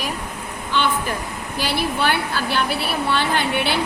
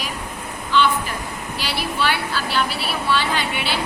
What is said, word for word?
after, यानी one, अब यहाँ पे देखिए वन हंड्रेड एंड